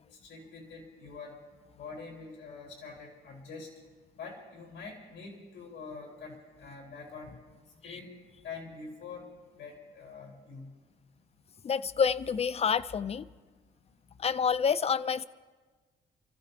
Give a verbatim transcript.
stick with it, your body will uh, start adjust, but you might need to uh, cut uh, back on screen time before bed uh, you. That's going to be hard for me. I'm always on my